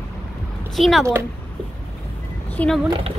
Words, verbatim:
Cinnabon. Cinnabon.